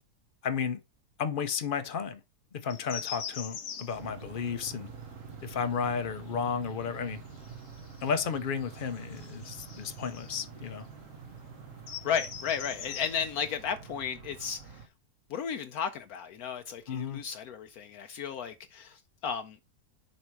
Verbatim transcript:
I mean, I'm wasting my time if I'm trying to talk to him about my beliefs and if I'm right or wrong or whatever. I mean, unless I'm agreeing with him, is is pointless, you know? Right, right, right. And, and then, like, at that point, it's what are we even talking about? You know, it's like you Mhm. lose sight of everything. And I feel like, um,